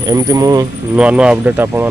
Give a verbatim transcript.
एमती मु नुआ नुआ अपडेट आप